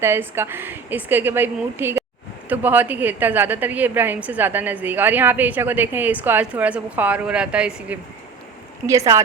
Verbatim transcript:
है इसका, इसका कि भाई मूड ठीक है तो बहुत ही खेलता है, ज़्यादातर ये इब्राहिम से ज़्यादा नज़दीक। और यहाँ पे ईशा को देखें, इसको आज थोड़ा सा बुखार हो रहा था, इसीलिए ये साथ